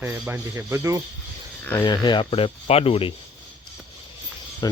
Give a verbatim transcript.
બાંધી છે બધું. અહીંયા છે આપણે પાડુડી